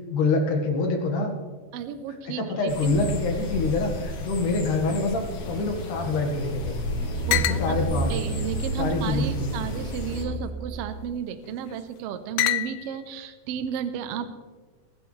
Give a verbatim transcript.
गुल्लक करके, वो देखो ना। अरे वो ऐसा ठीक है, पता है, लेकिन गुल्लक एक ऐसी सीरीज है ना, जो मेरे घर वाले मतलब सभी लोग साथ बैठ के देखते हैं, वो उसके बात सारे आपकी सही पार्ट, है, लेकिन हम सारी सारी सीरीज। सारी सीरीज और सब कुछ साथ में नहीं देखते ना। वैसे क्या होता है, मूवी क्या है, तीन घंटे आप